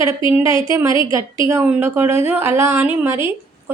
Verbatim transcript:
ఇక్కడ పిండి అయితే మరీ గట్టిగా ఉండకూడదు అలా అని మరి